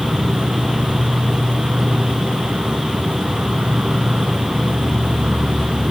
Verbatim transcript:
(no speech)